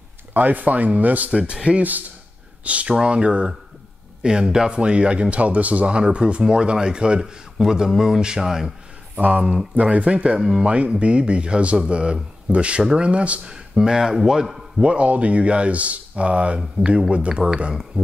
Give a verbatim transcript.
I find this to taste stronger, and definitely I can tell this is one hundred proof more than I could with the moonshine. Um, and I think that might be because of the the sugar in this. Matt, what what all do you guys uh, do with the bourbon?